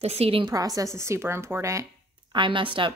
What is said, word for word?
The seeding process is super important. I messed up